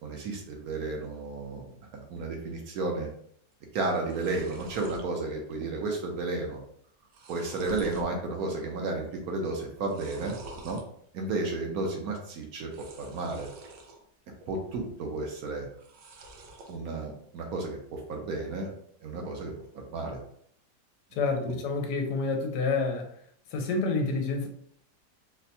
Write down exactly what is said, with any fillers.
non esiste il veleno, una definizione chiara di veleno, non c'è una cosa che puoi dire questo è veleno, può essere veleno anche una cosa che magari in piccole dosi fa bene, no? Invece in dosi massicce può far male, e poi tutto può essere una, una cosa che può far bene e una cosa che può far male. Certo, diciamo che come hai detto te sta sempre l'intelligenza